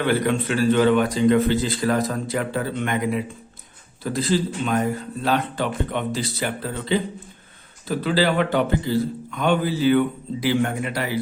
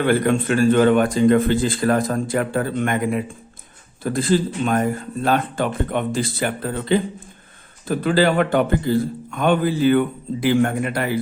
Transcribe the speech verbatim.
Welcome students who are watching a physics class on chapter magnet. So this is my last topic of this chapter. Okay, so today our topic is how will you demagnetize